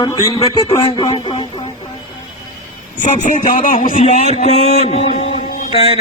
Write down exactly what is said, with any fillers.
तीन बेटे तो हैं। सबसे ज्यादा होशियार कौन?